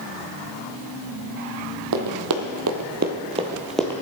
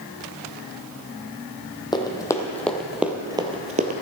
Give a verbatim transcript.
(no speech)